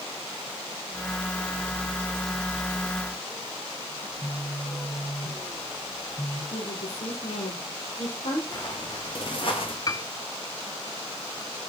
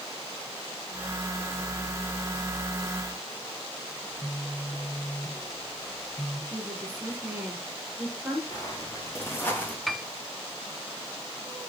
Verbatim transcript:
This is my heat pump.